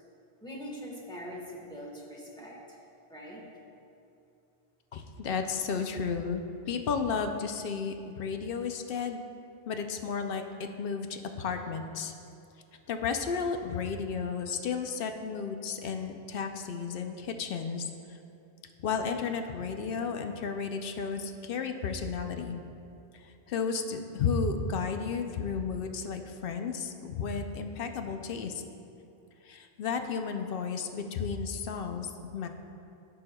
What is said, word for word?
We need transparency builds respect, right? That's so true. People love to say radio is dead, but it's more like it moved apartments. Terrestrial radio still set moods in taxis and kitchens, while internet radio and curated shows carry personality. Hosts who guide you through moods like friends with impeccable taste. That human voice between songs